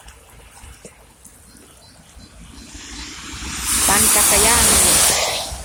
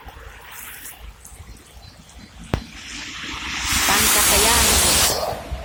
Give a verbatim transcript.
ปั่นจักรยาน